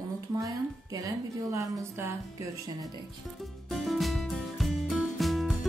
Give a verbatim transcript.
unutmayın. Gələn videolarımızda görüşənədək.